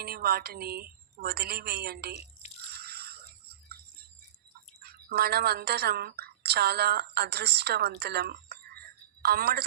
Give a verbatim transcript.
వాటిని వదిలివేయండి. మనమందరం చాలా అదృష్టవంతులం. అమ్మడు